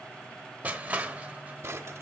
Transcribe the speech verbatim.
(no speech)